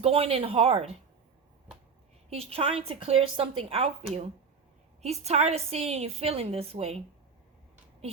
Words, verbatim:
going in hard. He's trying to clear something out for you. He's tired of seeing you feeling this way.